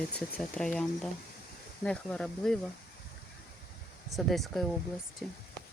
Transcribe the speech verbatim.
Це ця троянда. Не хвороблива, з Одеської області.